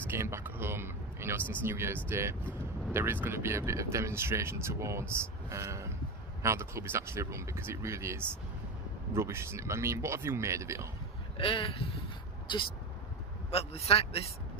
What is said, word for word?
Again, back at home, you know, since New Year's Day, there is going to be a bit of demonstration towards um, how the club is actually run, because it really is rubbish, isn't it? I mean, what have you made of it all? Uh, just, well, the fact this